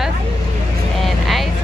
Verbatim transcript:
and ice